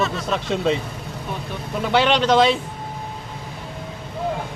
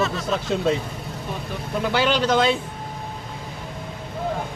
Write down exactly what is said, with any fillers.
Construction bay. Pag nag-viral bitaw bay.